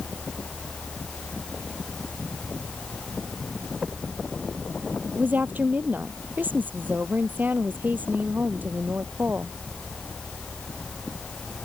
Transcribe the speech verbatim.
It was after midnight. Christmas was over and Santa was hastening home to the North Pole.